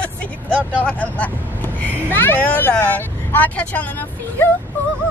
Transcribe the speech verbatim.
Seatbelt on. Hell no. I'll catch y'all in a few.